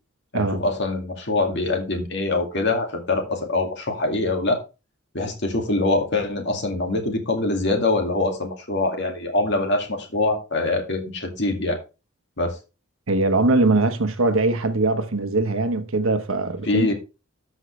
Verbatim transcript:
تشوف اه. اصلا المشروع بيقدم ايه او كده، عشان تعرف اصلا او مشروع حقيقي او لا، بحيث تشوف اللي هو فعلا اصلا عملته دي قابله للزياده، ولا هو اصلا مشروع يعني عمله ملهاش مشروع فهي كده مش هتزيد يعني. بس هي العملة اللي ملهاش مشروع دي أي حد بيعرف ينزلها يعني وكده، فبتنزل. في